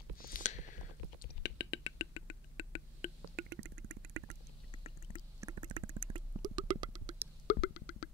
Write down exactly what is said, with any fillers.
(no speech)